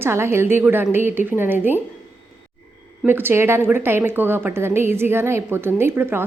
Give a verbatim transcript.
చాలా హెల్దీ కూడా అండి ఈ టిఫిన్ అనేది. మీకు చేయడానికి కూడా టైం ఎక్కువగా పట్టదండి, ఈజీగానే అయిపోతుంది. ఇప్పుడు